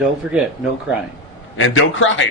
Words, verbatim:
Don't forget, no crying. And don't cry.